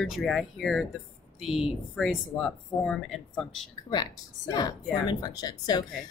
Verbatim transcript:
surgery, I hear the the phrase a lot, form and function. Correct. So, yeah, yeah. Form and function. So okay.